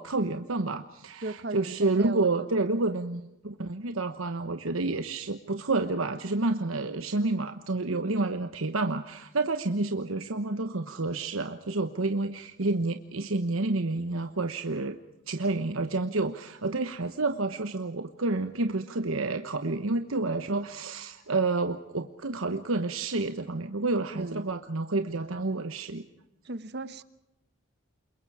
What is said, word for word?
靠缘分吧。就靠缘分，就是如对，我果对，如果能如果能遇到的话呢，我觉得也是不错的，对吧？就是漫长的生命嘛，总有有另外一个人的陪伴嘛。那大前提是我觉得双方都很合适啊，就是我不会因为一些年一些年龄的原因啊，或者是其他的原因而将就。呃，对于孩子的话，说实话，我个人并不是特别考虑，因为对我来说，呃，我我更考虑个人的事业这方面。如果有了孩子的嗯，话，可能会比较耽误我的事业。就是说